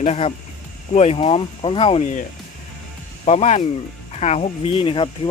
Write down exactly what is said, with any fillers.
นะครับกล้วยหอมของเฮานี่ประมาณห้าหกวีนี่ครับถือ